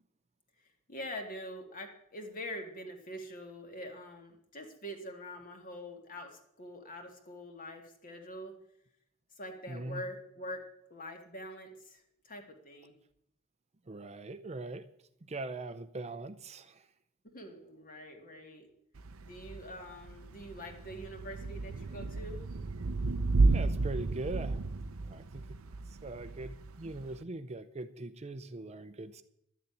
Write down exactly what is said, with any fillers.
Yeah, I do. I it's very beneficial. It um just fits around my whole out school out of school life schedule. It's like that Hmm. work work life balance type of thing. Right, right. Gotta have the balance. Right, right. Do you um do you like the university that you go to? Yeah, it's pretty good. I, I think it's a good university. You got good teachers. You learn good.